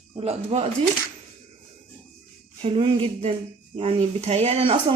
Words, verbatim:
والاطباق دي حلوين جدا، يعني بيتهيألي انا اصلا